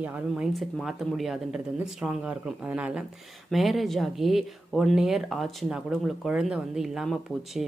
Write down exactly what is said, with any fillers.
யாருமே mind set மாற்ற முடியாதுன்றது வந்து ஸ்ட்ராங்காக இருக்கும். அதனால் மேரேஜ் ஆகி ஒன் இயர் ஆச்சுன்னா கூட உங்களுக்கு குழந்தை வந்து இல்லாமல் போச்சு,